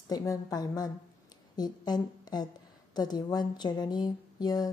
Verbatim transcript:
statement by month. It ends at thirty-first January year